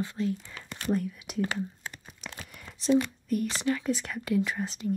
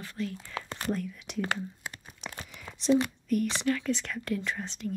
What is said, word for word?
lovely flavor to them. So the snack is kept interesting